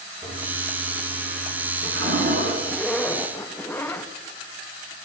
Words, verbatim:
(no speech)